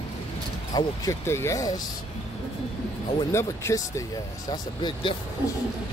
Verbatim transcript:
I would kick their ass. I would never kiss their ass. That's a big difference.